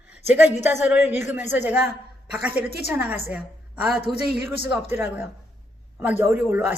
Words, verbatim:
제가 유다서를 읽으면서 제가 바깥으로 뛰쳐나갔어요. 아, 도저히 읽을 수가 없더라고요. 막 열이 올라왔어요.